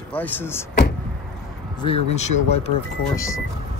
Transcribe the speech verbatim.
devices. Rear windshield wiper, of course.